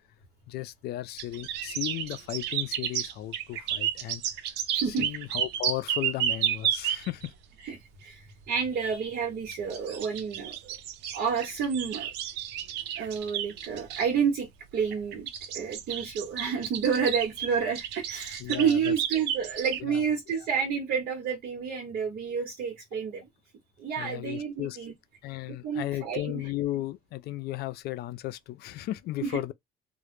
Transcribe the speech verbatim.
Just they are seeing, seeing the fighting series how to fight and seeing how powerful the man was. And uh, we have this uh, one uh, awesome uh, like uh, hide and seek playing uh, T V show, Dora the Explorer. we Yeah, that's used to like we yeah, used to stand in front of the T V and uh, we used to explain them. Yeah, yeah. We there it used, is. You and can I think find. you, I think you have said answers too before that.